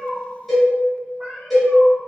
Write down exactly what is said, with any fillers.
(no speech)